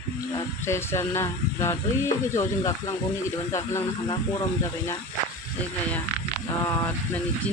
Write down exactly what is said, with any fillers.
बिराद फ्रेश आरोना बिराद बै गोजौआव जों गाखोलांबावनो नागिरदोंमोन गाखोलांनो हाला गरम जाबायना जायगाया बिराद माने